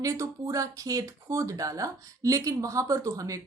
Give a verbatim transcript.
ने तो पूरा खेत खोद डाला, लेकिन वहां पर तो हमें